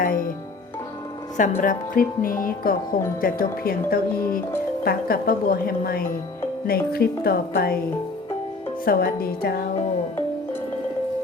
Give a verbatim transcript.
สำหรับคลิปนี้ก็คงจะจบเพียงเต้าอี้ปักกับป้าบัวแฮมใหม่ในคลิปต่อไปสวัสดีเจ้า